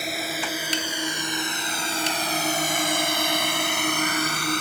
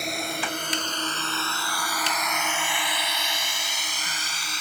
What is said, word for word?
(no speech)